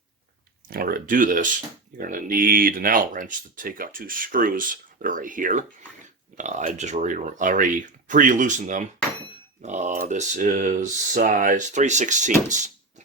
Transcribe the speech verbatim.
In order to do this, you're going to need an Allen wrench to take out two screws that are right here. Uh, I just already, already pre-loosened them. Uh, this is size three sixteenths.